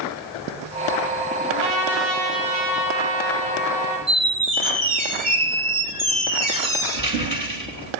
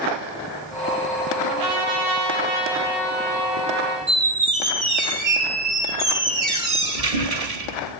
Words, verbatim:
(no speech)